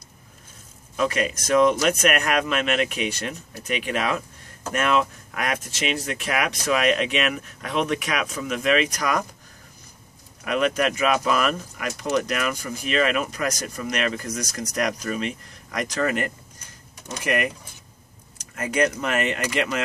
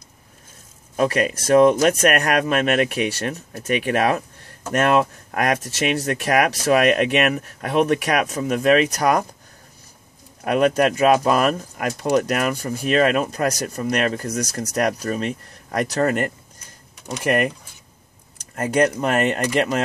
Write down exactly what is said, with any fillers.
Okay, so let's say I have my medication. I take it out. Now I have to change the cap, so I again I hold the cap from the very top. I let that drop on. I pull it down from here. I don't press it from there because this can stab through me. I turn it. Okay. I get my I get my